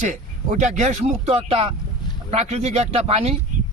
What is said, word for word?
আসছে ওটা গ্যাস মুক্ত একটা প্রাকৃতিক একটা পানি।